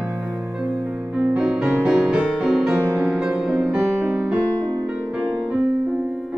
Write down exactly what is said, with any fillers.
(no speech)